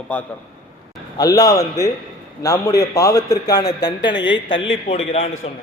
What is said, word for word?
பார்க்கிறோம். அல்லாஹ் வந்து நம்முடைய பாவத்திற்கான தண்டனையை தள்ளி போடுகிறான்னு சொன்ன.